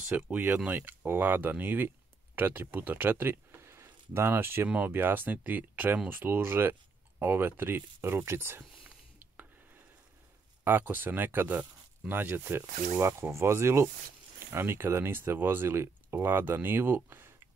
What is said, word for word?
se u jednoj Lada Nivi četiri puta četiri. Danas ćemo objasniti čemu služe ove tri ručice. Ako se nekada nađete u ovakvom vozilu, a nikada niste vozili Lada Nivu,